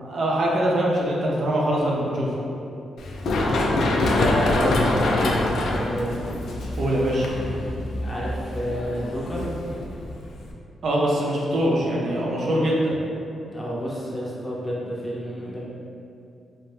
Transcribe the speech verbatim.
اه حاجه كده فاهم، مش اللي انت هتفهمها خلاص لما تشوفها. قول يا باشا. عارف آه، جوكر؟ اه بس مش بطولش يعني، هو مشهور جدا. اه بص يا اسطى، بجد فيلم